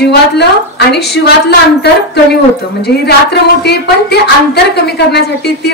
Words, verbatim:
शिवातलं आणि शिवातलं अंतर कमी होतं. म्हणजे ही रात्र मोठी पण ते अंतर कमी करण्यासाठी ती